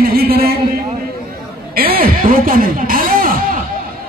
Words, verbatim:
नहीं करे, ए रोका नहीं। हेलो